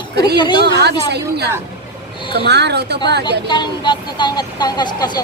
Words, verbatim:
Kering tuh habis sayurnya. Kemarau tuh Pak jadi. Kan kan kan kasih